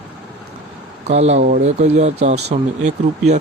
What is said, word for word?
કાલાવડ એક હજાર ચારસો ને એક રૂપિયા।